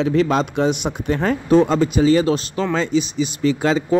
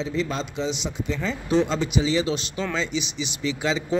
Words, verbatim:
भी बात कर सकते हैं। तो अब चलिए दोस्तों मैं इस स्पीकर को